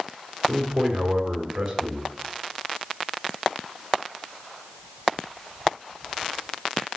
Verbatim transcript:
One point, however, impressed me.